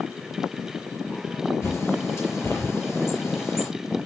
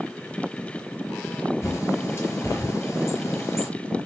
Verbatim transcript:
(no speech)